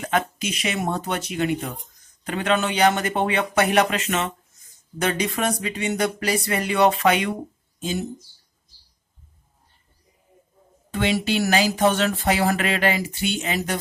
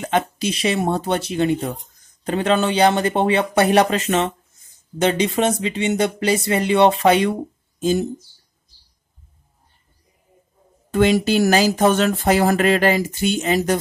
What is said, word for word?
अतिशय महत्वाची गणितं. तर मित्रांनो यामध्ये पाहूया पहिला प्रश्न. The difference between the place value of five in twenty nine thousand five hundred and three and the